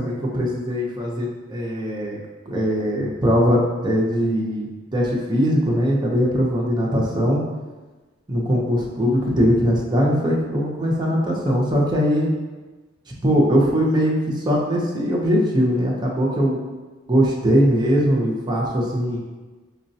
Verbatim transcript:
que eu precisei fazer é, é, prova é, de teste físico, né? Acabei aprovando em natação no concurso público que teve aqui na cidade. Eu falei, eu vou começar a natação. Só que aí, tipo, eu fui meio que só nesse objetivo, né? Acabou que eu gostei mesmo e faço assim